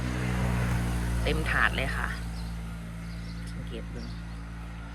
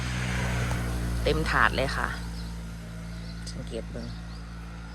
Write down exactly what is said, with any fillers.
เต็มถาดเลยค่ะสังเกตเบิ่ง